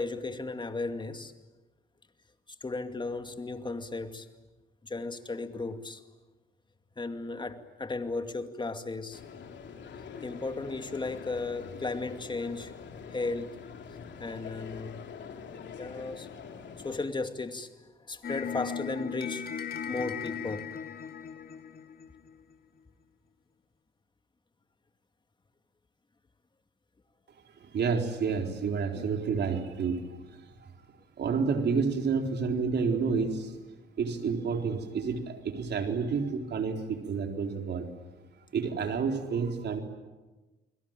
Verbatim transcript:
Education and awareness. Student learns new concepts, joins study groups, and at- attend virtual classes. Important issue like uh, climate change, health, and um, uh, social justice spread faster than reach more people. Yes, yes, you are absolutely right, dude. One of the biggest reasons of social media, you know, is its importance. Is it its ability to connect people across the world. It allows friends, family